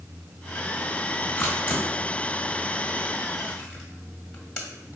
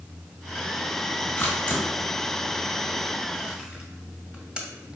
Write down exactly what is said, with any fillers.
(no speech)